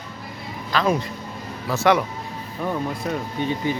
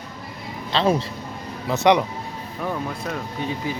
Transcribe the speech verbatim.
આવું છે મસાલો. હા મસાલો પીરી પીરી